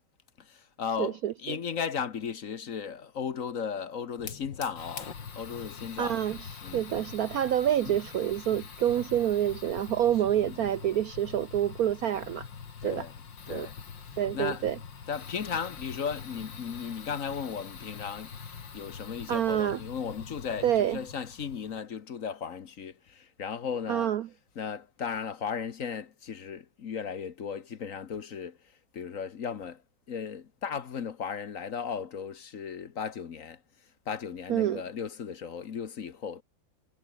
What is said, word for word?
呃，是是是应应该讲比利时是欧洲的欧洲的心脏啊，欧洲的心脏。啊，是的，是的，它的位置处于中中心的位置，然后欧盟也在比利时首都布鲁塞尔嘛，对吧？对对对对。但平常比如说你你你刚才问我们平常有什么一些活动，啊、因为我们住在就像悉尼呢，就住在华人区，然后呢，啊、那当然了，华人现在其实越来越多，基本上都是比如说要么。呃，大部分的华人来到澳洲是八九年，八九年那个六四的时候，六四以后，